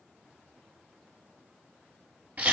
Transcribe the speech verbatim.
(no speech)